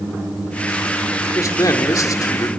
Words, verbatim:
Ich bin ein Mrs. Trier.